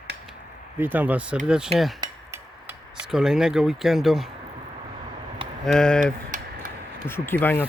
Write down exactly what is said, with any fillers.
Witam Was serdecznie z kolejnego weekendu e, poszukiwań na